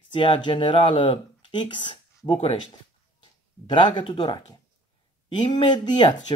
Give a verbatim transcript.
Direcția Generală X, București. Dragă Tudorache, imediat ce